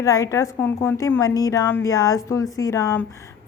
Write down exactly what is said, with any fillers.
Writers कोणकोणते? Money Ram व्यास, तुलसीराम